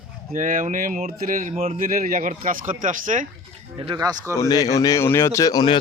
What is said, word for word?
যে উনি মূর্তির মন্দিরের ইয়া কাজ করতে আসছে, একটু কাজ করবে। উনি উনি উনি হচ্ছে উনি